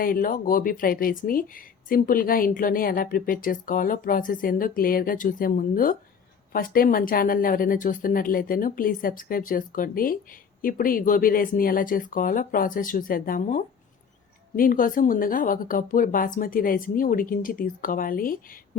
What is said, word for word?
స్టైల్లో గోబీ ఫ్రైడ్ రైస్ని సింపుల్గా ఇంట్లోనే ఎలా ప్రిపేర్ చేసుకోవాలో ప్రాసెస్ ఏందో క్లియర్గా చూసే ముందు ఫస్ట్ టైం మన ఛానల్ని ఎవరైనా చూస్తున్నట్లయితేను ప్లీజ్ సబ్స్క్రైబ్ చేసుకోండి. ఇప్పుడు ఈ గోబీ రైస్ని ఎలా చేసుకోవాలో ప్రాసెస్ చూసేద్దాము. దీనికోసం ముందుగా ఒక కప్పు బాస్మతి రైస్ని ఉడికించి తీసుకోవాలి.